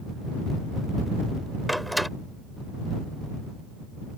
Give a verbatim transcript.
(no speech)